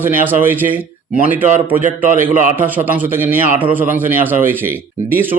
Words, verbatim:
নিয়ে আসা হয়েছে। মনিটর, প্রজেক্টর এগুলো আঠাশ শতাংশ থেকে নিয়ে আঠারো শতাংশে নিয়ে আসা হয়েছে। ডিশ